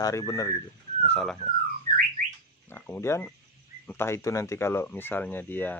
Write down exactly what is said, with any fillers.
hari bener gitu masalahnya. Nah kemudian entah itu nanti kalau misalnya dia